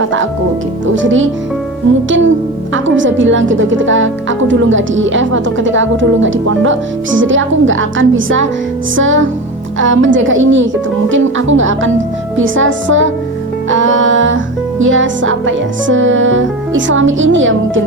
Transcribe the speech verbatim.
kata aku gitu. Jadi mungkin aku bisa bilang gitu, ketika aku dulu nggak di I F atau ketika aku dulu nggak di pondok, bisa jadi aku nggak akan bisa se uh, menjaga ini gitu. Mungkin aku nggak akan bisa se uh, ya se apa ya se Islamik ini ya mungkin.